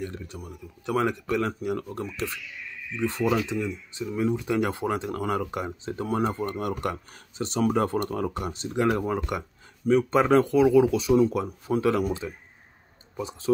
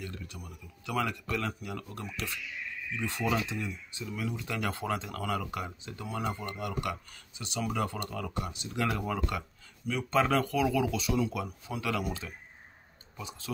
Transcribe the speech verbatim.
yagri jamana ko jamana ke pelant nyano ogam kefi ibi forante ngani sir menur tanja forante ngana ona rokan sir tamana forante ngana rokan sir sambuda forante ngana rokan sir ganda ngana rokan mais pardon khor khor ko sonun ko fonto dang murten parce que